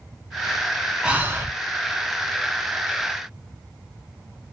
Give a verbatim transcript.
(no speech)